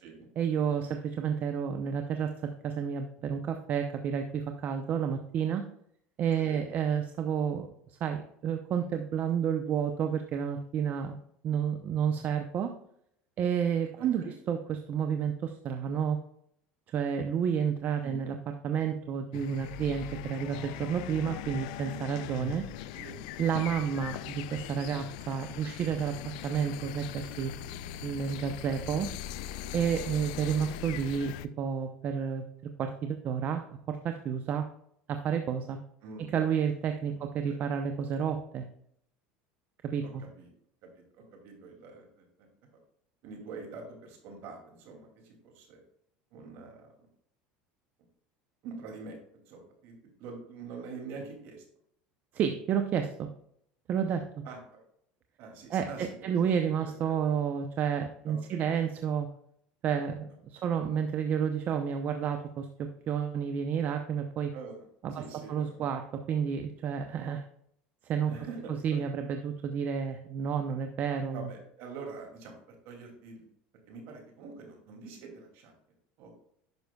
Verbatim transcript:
E io semplicemente ero nella terrazza di casa mia a bere un caffè, capirai qui fa caldo la mattina, e, Sì. ehm, stavo, sai, uhm, contemplando il vuoto perché la mattina non non servo, e quando ho Mh-mh. visto questo movimento strano, cioè lui entrare nell'appartamento di una cliente che era arrivata il giorno prima, quindi senza ragione, la mamma di questa ragazza uscire dall'appartamento, mettersi il gazebo, e, ehm, ed è rimasto lì tipo per tre quarti d'ora a porta chiusa a fare cosa? Mh. Mica lui è il tecnico che ripara le cose rotte, Ho capito? capi capito ho capito il le le le cose. Quindi tu hai dato per scontato insomma che ci fosse un un tradimento insomma, ti ti lo non l'hai neanche chiesto. Sì, gliel'ho chiesto, te l'ho detto. Ah, vabbè. Ah sì, s Eh, ah sì, e e lui è okay, okay. rimasto, cioè, in Okay. silenzio, cioè solo mentre glielo dicevo mi ha guardato con 'sti occhioni pieni di lacrime e poi Ah, m'ha sì, sì, abbassato lo no. sguardo, quindi cioè, eh-eh, se non fosse così mi avrebbe dovuto dire: "No, non è vero." Vabbè, e allora diciamo per toglierti il perché mi pare che comunque non non vi siete lasciati, o